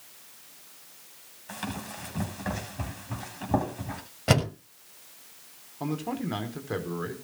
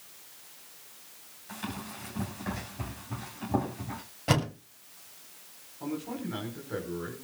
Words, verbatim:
On the twenty-ninth of February,